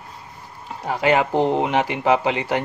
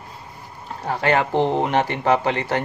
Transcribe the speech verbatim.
Uh, kaya po natin papalitan